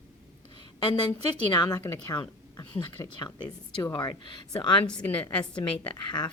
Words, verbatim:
And then fifty, now I'm not going to count. I'm not going to count these. It's too hard. So I'm just going to estimate that half